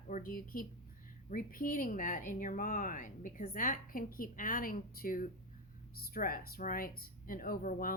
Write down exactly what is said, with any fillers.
Or do you keep repeating that in your mind? Because that can keep adding to stress, right? And overwhelm.